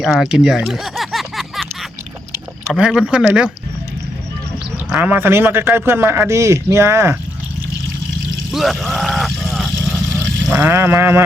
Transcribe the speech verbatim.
อากินใหญ่เลยเอาไปให้เพื่อนๆหน่อยเร็วอามาทางนี้มาใกล้ๆเพื่อนมาอาดีมีอามามามา